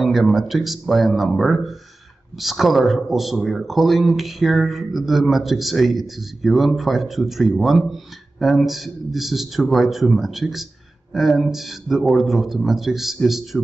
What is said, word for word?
a matrix by a number. Scalar also we are calling here the matrix A. It is given five two three one, and this is two by two matrix, and the order of the matrix is two